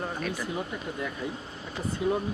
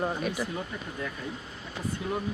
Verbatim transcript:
এটা সিলরটা একটা দেখাই, একটা সিলর